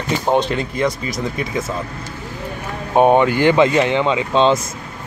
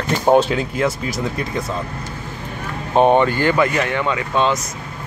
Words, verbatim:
Electric power steering किया speed sensor kit के साथ। और ये भाई आए हैं हमारे पास